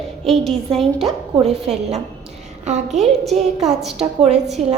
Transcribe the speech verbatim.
এই ডিজাইনটা করে ফেললাম। আগের যে কাজটা করেছিলাম